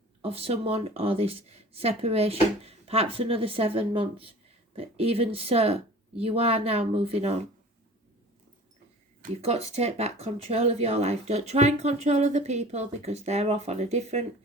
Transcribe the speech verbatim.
of someone or this separation, perhaps another seven months. But even so, you are now moving on. You've got to take back control of your life. Don't try and control other people because they're off on a different